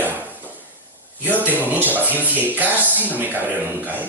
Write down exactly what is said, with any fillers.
Yo tengo mucha paciencia y casi no me cabreo nunca, ¿eh?